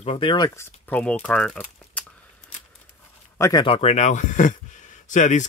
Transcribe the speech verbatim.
But they were like promo card. Uh, I can't talk right now. So yeah, these